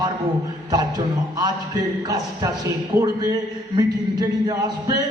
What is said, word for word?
পারবো, তার জন্য আজকের কাজটা সে করবে, মিটিং ট্রেনিংয়ে আসবে।